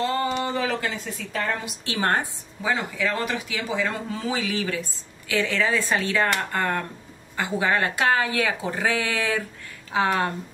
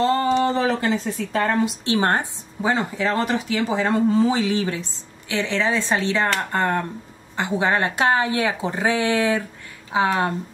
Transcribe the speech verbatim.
todo lo que necesitáramos y más. Bueno, eran otros tiempos, éramos muy libres. Era de salir a, a, a jugar a la calle, a correr, a,